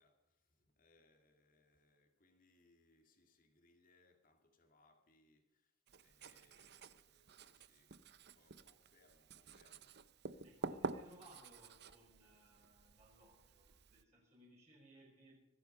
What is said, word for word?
Eh, quindi sì, sì, griglie, tanto cevapi. Eh, sì, confermo, confermo. E come rinnovavo con l'alloggio? Nel senso, mi dicevi che